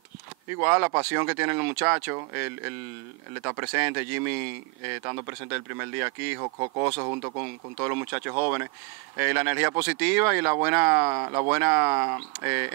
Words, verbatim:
Igual la pasión que tienen los muchachos, él, él, él está presente, Jimmy eh, estando presente el primer día aquí, jocoso junto con, con todos los muchachos jóvenes. Eh, la energía positiva y la buena, la buena eh,